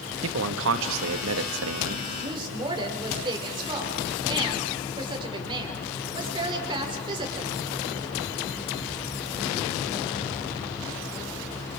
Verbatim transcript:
People unconsciously admit it, anyway. Moose Morden was big and strong, and, for such a big man, was fairly fast physically.